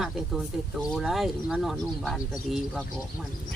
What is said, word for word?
แต่ตนแต่โตไรมานอนนุ่งบานก็ดีว่าบอกมัน